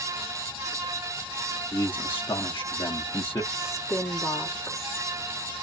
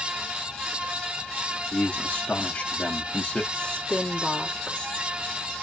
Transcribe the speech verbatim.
These astonished them considerably. Spin box.